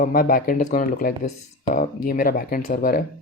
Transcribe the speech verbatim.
My back and is gonna look like this. ये मेरा back and server है।